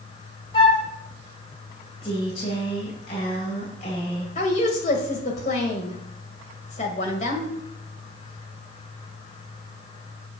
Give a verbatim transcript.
D J L A. How useless is the plane, said one of them.